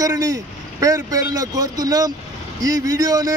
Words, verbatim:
పేరు పేరున కోరుతున్నాం. ఈ వీడియోని